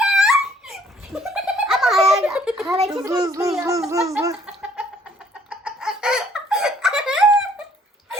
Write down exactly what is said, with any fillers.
Ama hareket hızlı hızlı hızlı hızlı hızlı.